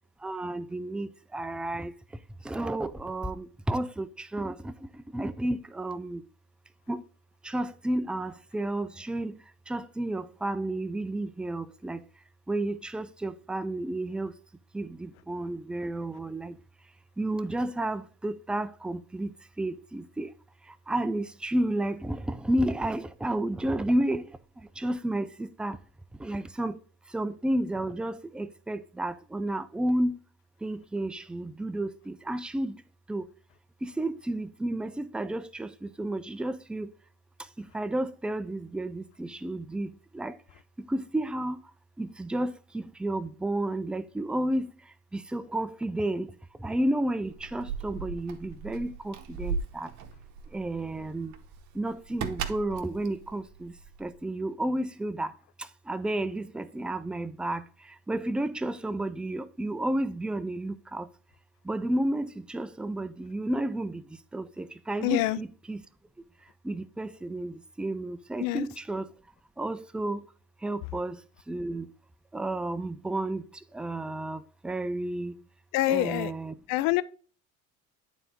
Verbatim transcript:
uh, the needs arise. So um, also trust. I think um, trusting ourselves, showing trusting your family really helps. Like when you trust your family, it helps to keep the bond very well. Like you will just have total complete faith. You say, and it's true. Like me, I I would just the way I trust my sister. Like some some things I would just expect that on her own thinking she will do those things, and she would do it too. The same thing with me. My sister just trusts me so much. She just feel if I just tell this girl this thing, she will do it. Like you could see how it just keep your bond. Like you always be so confident. And you know when you trust somebody, you be very confident that um nothing will go wrong when it comes to this person. You always feel that I beg this person have my back. But if you don't trust somebody, you you always be on a lookout. But the moment you trust somebody, you will not even be disturbed. So if you can even Yeah. sleep peacefully with the person in the same room. So I think Yes. trust also help us to um, bond uh, very I I uh, I hundred